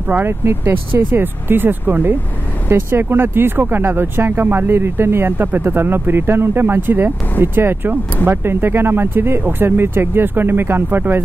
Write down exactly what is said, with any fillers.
ప్రోడక్ట్ని టెస్ట్ చేసి తీసేసుకోండి. టెస్ట్ చేయకుండా తీసుకోకండి. అది వచ్చాక మళ్ళీ రిటర్న్ ఎంత పెద్ద తలనొప్పి. రిటర్న్ ఉంటే మంచిదే, ఇచ్చేయచ్చు, బట్ ఇంతకైనా మంచిది ఒకసారి మీరు చెక్ చేసుకోండి మీ కంఫర్ట్ వైజ్.